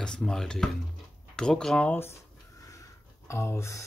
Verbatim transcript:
erstmal den Druck raus aus